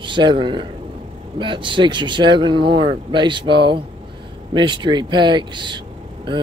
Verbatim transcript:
seven, about six or seven more baseball mystery packs.